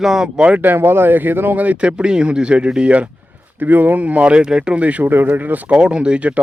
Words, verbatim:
ਤਾਂ ਬੜੇ ਟਾਈਮ ਬਾਅਦ ਆਏ ਖੇਤ ਨੂੰ, ਕਹਿੰਦੇ ਇੱਥੇ ਭੜੀਂ ਹੁੰਦੀ ਸੀ ਏਡੀ ਏਡੀ ਯਾਰ, ਤੇ ਵੀ ਉਦੋਂ ਮਾੜੇ ਟਰੈਕਟਰ ਹੁੰਦੇ ਸੀ, ਛੋਟੇ ਛੋਟੇ ਟਰੈਕਟਰ ਸਕਾਟ ਹੁੰਦੇ ਸੀ, ਚਿੱਟਾ